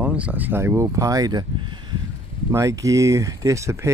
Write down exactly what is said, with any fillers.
I say we'll pay to make you disappear.